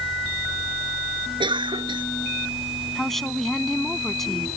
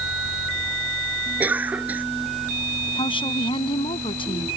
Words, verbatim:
How shall we hand him over to you?